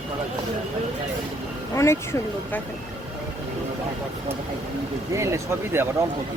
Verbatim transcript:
অনেক সুন্দর দেখেন, সবই দেয় আবার রং